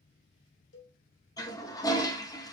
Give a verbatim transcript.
(no speech)